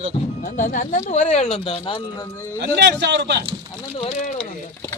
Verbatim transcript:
ಹನ್ನೊಂದುವರೆ ಹೇಳು ಅಂತ ನಾನು ಹನ್ನೆರಡು ಸಾವಿರ ರೂಪಾಯಿ ಹನ್ನೊಂದುವರೆ ಹೇಳು.